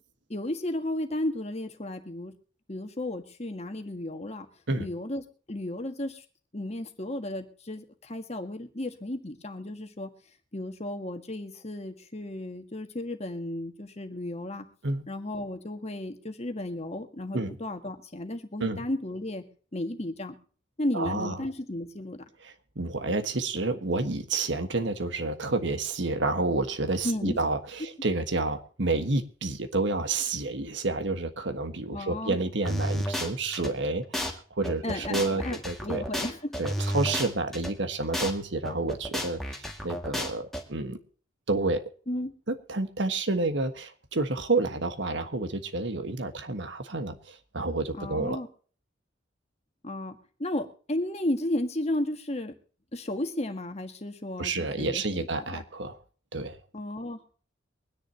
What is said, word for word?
有一些的话会单独地列出来，比如比如说我去哪里旅游了，旅嗯。游的旅游的这里面所有的支开销我会列成一笔账。就是说，比如说我这一次去就是去日本就是旅游啦，嗯。然后我就会就是日本游，然后有嗯。多少多少钱，但是不会嗯。单独列每一笔账。那你呢？你一般啊。是怎么记录的？我呀，其实我以前真的就是特别细，然后我觉得细嗯。到这个叫每一笔都要写一下。就是可能比如说便利哦。店买一瓶水，或者是嗯嗯，说哎，对对，我也会。对，超市买了一个什么东西，然后我觉得那个嗯，都会。嗯。呃，但但是那个就是后来的话，然后我就觉得有一点儿太麻烦了，然后我就不弄了。哦。哦，那我诶，那你之前记账就是手写吗？还是说就不是，也是是一个 App，对。哦。